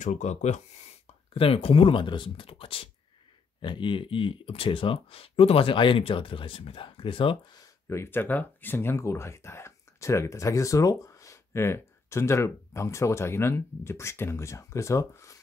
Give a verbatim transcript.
좋을 것 같고요. 그 다음에 고무를 만들었습니다. 똑같이. 예, 이, 이 업체에서. 이것도 마찬가지로 아연 입자가 들어가 있습니다. 그래서 이 입자가 희생양극으로 하겠다. 처리하겠다. 자기 스스로 예, 전자를 방출하고 자기는 이제 부식되는 거죠. 그래서